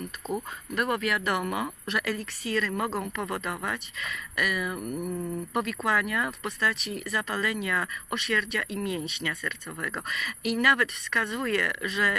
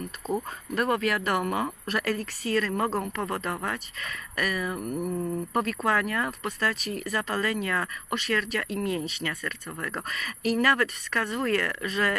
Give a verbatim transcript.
było wiadomo, że eliksiry mogą powodować powikłania w postaci zapalenia osierdzia i mięśnia sercowego. I nawet wskazuje, że